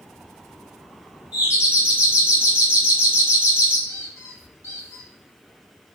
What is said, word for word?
(no speech)